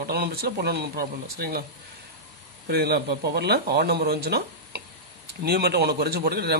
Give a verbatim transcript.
ஒன்றாம் பேஜில் போடணும் ப்ராப்ளம் இல்லை சரிங்களா புரியுதுங்களா இப்போ பவரில் ஆட் நம்பர் வந்துச்சுன்னா நியூமேட்டர் ஒன்று குறைச்சி போட்டு